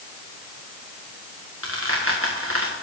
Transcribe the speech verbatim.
(no speech)